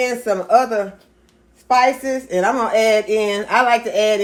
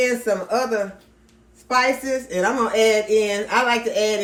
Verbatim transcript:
And some other spices, and I'm gonna add in, I like to add